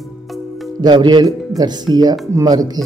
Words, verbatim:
Gabriel García Márquez.